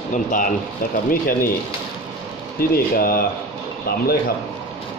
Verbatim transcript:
น้ำตาลนะครับมีแค่นี้ที่นี่ก็ตำเลยครับ